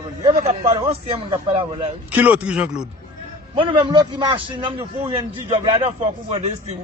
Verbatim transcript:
Qui l'autre Jean-Claude? Moi, nous même l'autre machine, nous faisons un petit job là-dedans pour couvrir des styles.